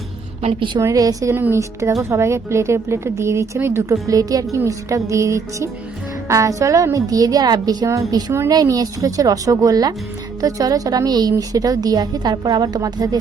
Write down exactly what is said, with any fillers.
মানে পিসুমণিরা এসে জন্য মিষ্টি দেখো সবাইকে প্লেটের প্লেটে দিয়ে দিচ্ছি। আমি দুটো প্লেটই আর কি মিষ্টিটা দিয়ে দিচ্ছি। চলো আমি দিয়ে দিই। আর পিসুমণিরাই নিয়ে এসেছিলো হচ্ছে রসগোল্লা। তো চলো চলো আমি এই মিষ্টিটাও দিয়ে আসি, তারপর আবার তোমাদের সাথে